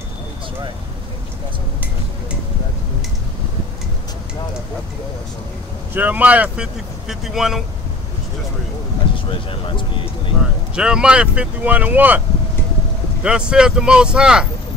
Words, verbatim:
That's right. Jeremiah fifty, fifty-one. What you just read? I just read Jeremiah twenty-eight, twenty-eight. All right. Jeremiah fifty-one and one. Thus says the Most High,